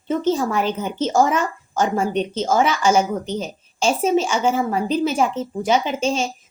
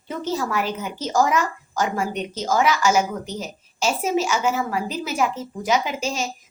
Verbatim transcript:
क्योंकि हमारे घर की औरा और मंदिर की औरा अलग होती है। ऐसे में अगर हम मंदिर में जाके पूजा करते हैं